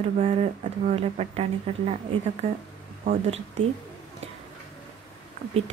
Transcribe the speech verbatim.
ചെറുപയർ, അതുപോലെ പട്ടാണിക്കടല ഇതൊക്കെ പുതിർത്തി പിറ്റേ